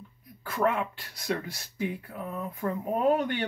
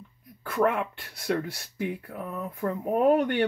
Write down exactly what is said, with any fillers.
cropped, so to speak, uh, from all the